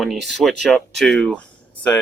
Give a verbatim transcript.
When you switch up to, say,